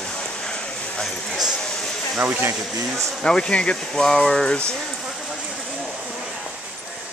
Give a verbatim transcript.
I hate this. Now we can't get these. Now we can't get the flowers.